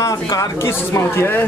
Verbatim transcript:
Car kiss किस्म होती है?